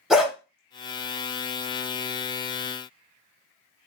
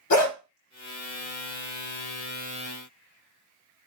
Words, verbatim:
(no speech)